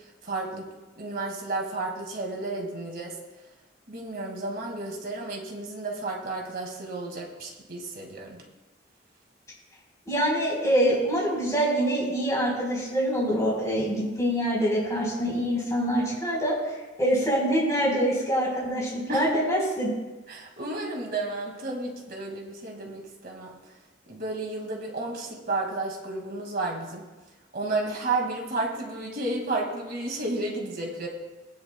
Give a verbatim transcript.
farklı üniversiteler, farklı çevreler edineceğiz. Bilmiyorum, zaman gösterir ama ikimizin de farklı arkadaşları olacakmış gibi hissediyorum. Yani e, umarım güzel, yine iyi arkadaşların olur. O, e, gittiğin yerde de karşına iyi insanlar çıkar da e, sen de nerede o eski arkadaşlıklar demezsin. Umarım demem. Tabii ki de öyle bir şey demek istemem. Böyle yılda bir on kişilik bir arkadaş grubumuz var bizim. Onların her biri farklı bir ülkeye, farklı bir şehire gidecek